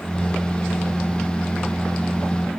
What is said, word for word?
(no speech)